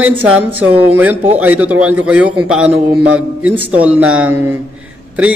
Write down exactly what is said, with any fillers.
Sam, so ngayon po ay tuturuan ko kayo kung paano mag-install ng three